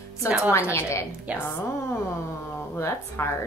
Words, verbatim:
So no, it's one-handed. Yes. Oh, well, that's hard.